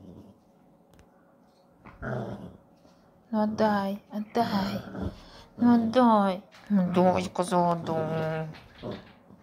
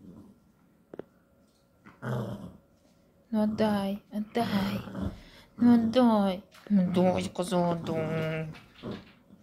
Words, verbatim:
No dai, dai, no dai, no dai, cosa do?